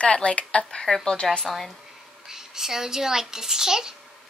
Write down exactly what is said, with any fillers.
got like a purple dress on. So do you like this kid?